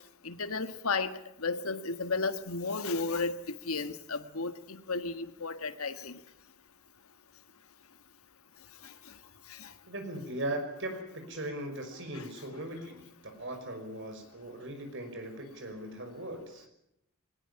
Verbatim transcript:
Internal fight versus Isabella's more overt defiance are both equally important, I think. Definitely, I kept picturing the scene so vividly. The author was really painted a picture with her words.